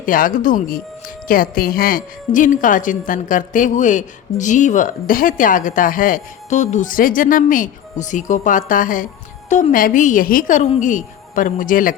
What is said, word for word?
त्याग दूंगी। कहते हैं जिनका चिंतन करते हुए जीव देह त्यागता है तो दूसरे जन्म में उसी को पाता है। तो मैं भी यही करूंगी, पर मुझे लगता